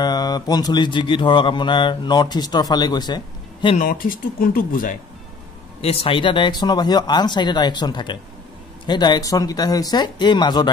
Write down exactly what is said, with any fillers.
পঞ্চল্লিছ ডিগ্ৰী ধৰক আপোনাৰ নৰ্থ ইষ্টৰ ফালে গৈছে সেই নৰ্থ ইষ্টটো কোনটোক বুজায় এই চাৰিটা ডাইৰেকশ্যনৰ বাহিৰে আন চাৰিটা ডাইৰেকশ্যন থাকে সেই ডাইৰেকশ্যন কিটা হৈছে এই মাজৰ